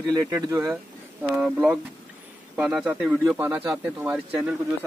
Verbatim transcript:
related जो है blog पाना चाहते हैं, वीडियो पाना चाहते हैं तो हमारे चैनल को जो